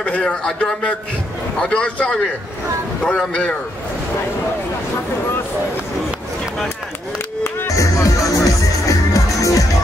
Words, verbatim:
Here, I don't make, I don't sorry, but I'm here. Give my hand.